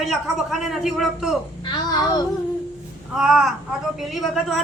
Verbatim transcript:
લખા બખાને નથી ઓળખતો. હા આ તો પેલી વખત